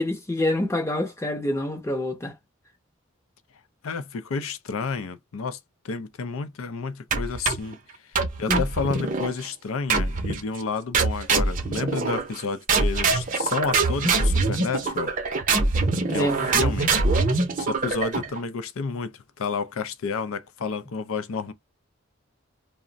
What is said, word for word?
Eles quiseram pagar os caras de novo pra voltar. É, ficou estranho. Nossa, tem, tem muita, muita coisa assim. E até falando em coisa estranha e de um lado bom agora. Lembra do episódio que eles são atores do Supernatural? É um filme. Esse episódio eu também gostei muito. Que tá lá o Castiel, né? Falando com uma voz normal.